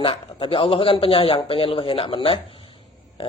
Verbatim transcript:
Nak, tapi Allah kan penyayang, pengen luwih enak meneh.